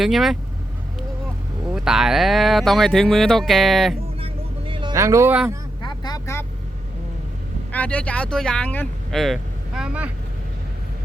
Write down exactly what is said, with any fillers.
ถึงใช่ไหมโอ้ตายแล้วต้องให้ถึงมือเท่าแกนั่งดูอ่ะครับครับครับอ่าเดี๋ยวจะเอาตัวอย่างกันเออมามา